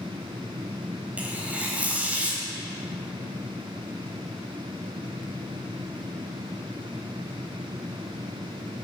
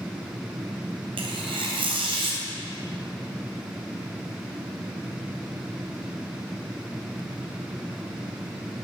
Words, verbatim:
(no speech)